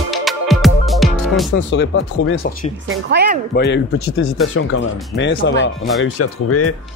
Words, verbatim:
Est-ce qu'on s'en serait pas trop bien sorti? C'est incroyable. Bon, il y a eu une petite hésitation quand même, mais ça va, on a réussi à trouver.